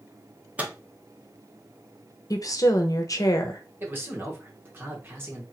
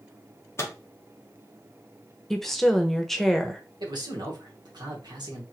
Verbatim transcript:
Keep still in your chair. It was soon over, the cloud passing in